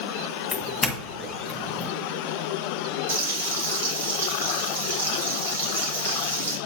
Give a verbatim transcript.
(no speech)